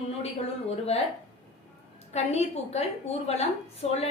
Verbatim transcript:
முன்னோடிகளுள் ஒருவர். கண்ணீர் பூக்கள் ஊர்வலம் சோழ